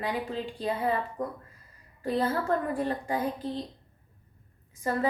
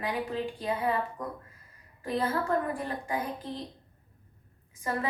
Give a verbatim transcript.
Manipulate किया है आपको। तो यहाँ पर मुझे लगता है कि समवेयर